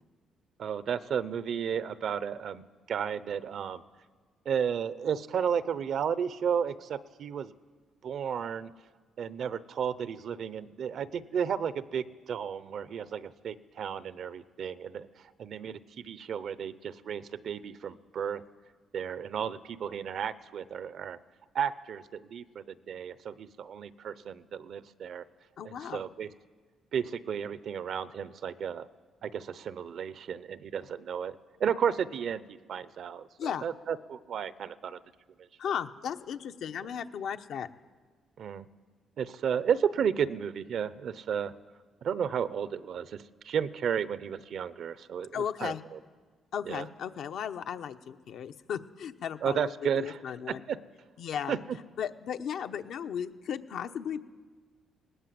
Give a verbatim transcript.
Oh, that's a movie about a, a guy that um, uh, it's kind of like a reality show, except he was born and never told that he's living in. I think they have like a big dome where he has like a fake town and everything, and and they made a T V show where they just raised a baby from birth there, and all the people he interacts with are, are actors that leave for the day, so he's the only person that lives there. Oh, and wow. so basically everything around him is like a, I guess, a simulation, and he doesn't know it. And of course, at the end, he finds out. So yeah. that, that's why I kind of thought of the Truman Show. Huh, that's interesting. I'm gonna have to watch that. Mm. It's uh, it's a pretty good movie. Yeah, it's uh, I don't know how old it was. It's Jim Carrey when he was younger, so it, oh, okay. Kind of old. Okay, yeah. okay. Well, I, I like Jim Carrey, so that'll oh, that's good. Fun one. Yeah, but but yeah, but no, we could possibly